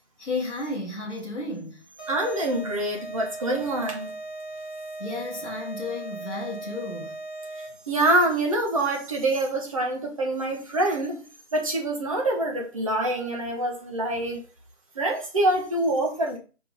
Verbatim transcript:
Hey, hi, how are you doing? I'm doing great. What's going on? Yes, I'm doing well too. Yeah, you know what? Today I was trying to ping my friend, but she was not ever replying, and I was like, friends, they are too often.